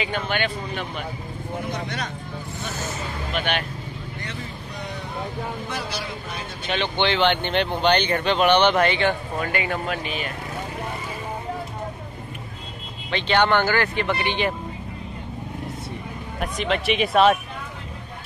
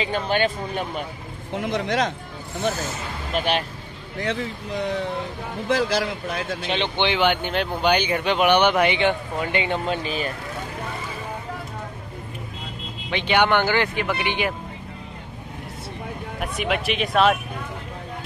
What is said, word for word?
एक नंबर है, phone number phone number मेरा नंबर बताए नहीं, अभी मोबाइल घर में पड़ा है। चलो कोई बात नहीं भाई, मोबाइल घर पे पड़ा हुआ भाई का कॉन्टेक्ट नंबर नहीं है भाई। क्या मांग रहे हो इसकी बकरी के? अस्सी बच्चे के साथ